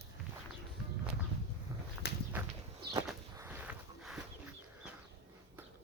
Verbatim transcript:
(no speech)